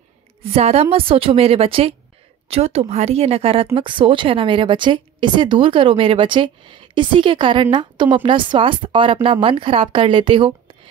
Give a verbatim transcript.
ज़्यादा मत सोचो मेरे बच्चे। जो तुम्हारी ये नकारात्मक सोच है ना मेरे बच्चे, इसे दूर करो मेरे बच्चे। इसी के कारण ना तुम अपना स्वास्थ्य और अपना मन खराब कर लेते हो।